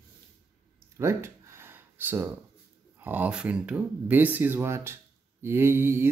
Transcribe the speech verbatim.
right? So half into base is what? A E is